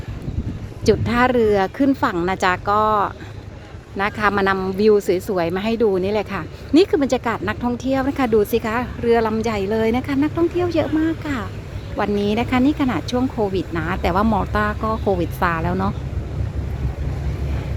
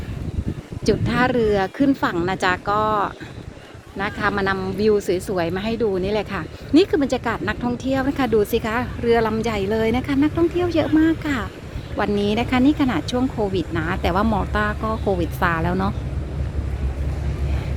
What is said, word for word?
จุดท่าเรือขึ้นฝั่งนะจ๊ะก็นะคะมานำวิวสวยๆมาให้ดูนี่เลยค่ะนี่คือบรรยากาศนักท่องเที่ยวนะคะดูสิคะเรือลำใหญ่เลยนะคะนักท่องเที่ยวเยอะมากค่ะวันนี้นะคะนี่ขนาดช่วงโควิดนะแต่ว่ามอลตาก็โควิดซาแล้วเนาะ